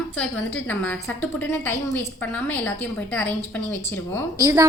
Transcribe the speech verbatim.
So இப்போ வந்துட்டு நம்ம சட்டு புட்டுன்னு டைம் வேஸ்ட் பண்ணாமல் எல்லாத்தையும் போய்ட்டு அரேஞ்ச் பண்ணி வச்சுருவோம். இதுதான்